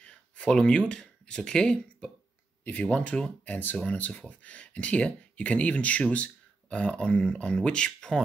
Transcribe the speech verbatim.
Follow mute is okay, but if you want to, and so on and so forth. And here you can even choose uh, on, on which point